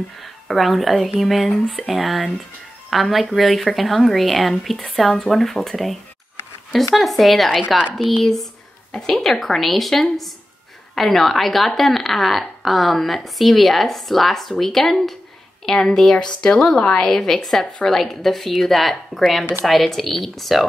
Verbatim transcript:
around other humans, and I'm like really freaking hungry, and pizza sounds wonderful today. I just want to say that I got these, I think they're carnations. I don't know, I got them at um, C V S last weekend, and they are still alive except for like the few that Graham decided to eat. So